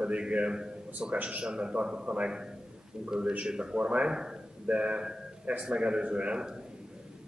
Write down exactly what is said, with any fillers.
pedig a szokásos rendben tartotta meg munkaülését a kormány, de ezt megelőzően